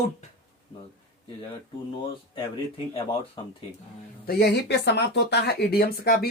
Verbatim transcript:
To know everything about something. तो यहीं पे समाप्त होता है इडियम्स का भी